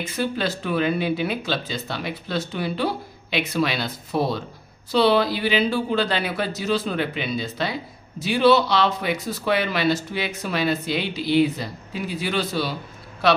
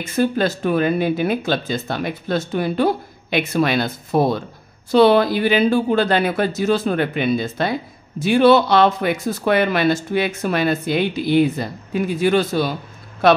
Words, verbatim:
x plus two రెండింటిని club చేస్తాం. X plus two into X minus four. So ఇవి రెండు కూడా దాని యొక్క జీరోస్ను రిప్రజెంట్ చేస్తాయి. Zero of X square minus two X minus eight is, దీనికి జీరోస్